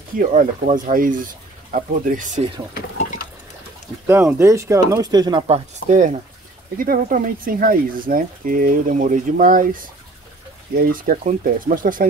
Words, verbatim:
Aqui, olha como as raízes apodreceram. Então, desde que ela não esteja na parte externa, aqui tá totalmente sem raízes, né? Porque eu demorei demais e é isso que acontece. Mas tá saindo